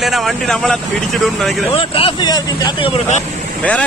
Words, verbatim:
வண்டி நம்மள இடிச்சிடும் நினைக்கிறேன். வேற